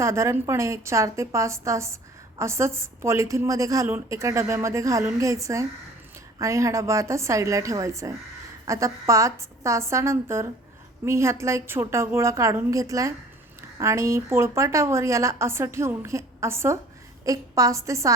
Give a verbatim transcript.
साधारणपणे चार ते पाच तास असंच पॉलिथिनमध्ये घालून एका डब्यामध्ये घालून घ्यायचं आहे आणि हा डबा आता साईडला ठेवायचा आहे. आता पाच तासानंतर मी ह्यातला एक छोटा गोळा काढून घेतला आहे आणि पोळपाटावर याला असं ठेवून हे असं एक पाच ते सहा